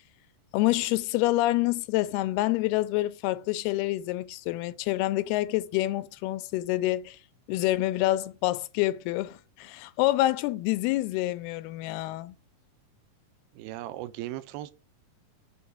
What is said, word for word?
Ama şu sıralar nasıl desem ben de biraz böyle farklı şeyler izlemek istiyorum. Yani çevremdeki herkes Game of Thrones izle diye üzerime biraz baskı yapıyor. Ama ben çok dizi izleyemiyorum ya. Ya o Game of Thrones